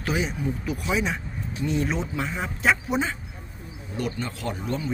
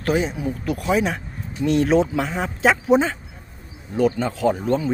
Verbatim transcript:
ตัวหมู่ตุคอยนะมีรถมาหาจักวะนะรถนครหลวง